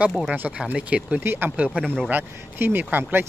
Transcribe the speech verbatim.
ก็โบราณสถานในเขตพื้นที่อำเภอพนมรุรักษ์ที่มีความใกล้